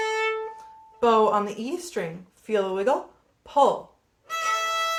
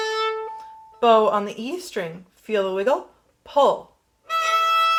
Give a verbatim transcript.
Bow on the E string. Feel the wiggle. Pull.